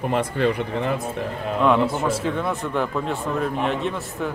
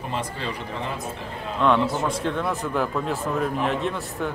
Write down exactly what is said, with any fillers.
По Москве уже двенадцатое. А, а ну по Москве двенадцатое, да, по местному времени одиннадцатое.